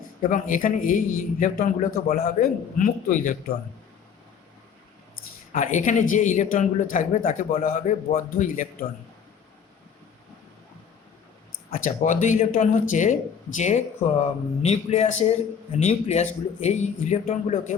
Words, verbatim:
এবং এখানে এই ইলেকট্রনগুলোকে বলা হবে মুক্ত ইলেকট্রন। আর এখানে যে ইলেকট্রনগুলো থাকবে তাকে বলা হবে বদ্ধ ইলেকট্রন। আচ্ছা, বদ্ধ ইলেকট্রন হচ্ছে যে নিউক্লিয়াসের নিউক্লিয়াসগুলো এই ইলেকট্রনগুলোকে